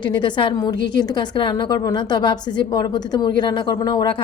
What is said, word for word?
টেনিতে sir মুরগি কিন্তু আজকে রান্না করবো না, তবে ভাবছি যে পরবর্তীতে মুরগি রান্না করবো না, ওরা